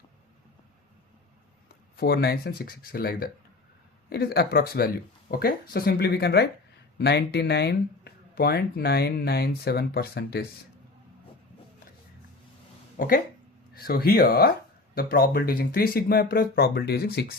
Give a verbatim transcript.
four nines and six sixes like that. It is approx value. Okay, so simply we can write ninety-nine point nine nine seven percent. Okay, so here the probability using three sigma approach, probability using six